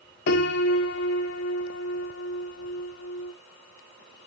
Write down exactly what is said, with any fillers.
(no speech)